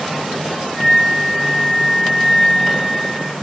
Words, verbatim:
(no speech)